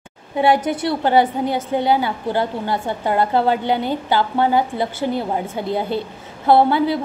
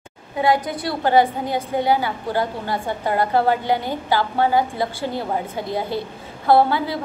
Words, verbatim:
राज्याची उपराजधानी असलेल्या नागपुरात उन्हाचा तडाखा वाढल्याने तापमानात लक्षणीय वाढ झाली आहे। हवामान विभाग